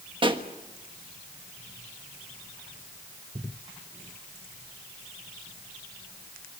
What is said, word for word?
(no speech)